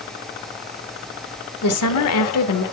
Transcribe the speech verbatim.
The summer after the